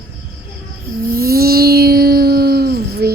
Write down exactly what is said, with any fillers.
You